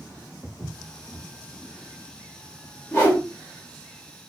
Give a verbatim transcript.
(no speech)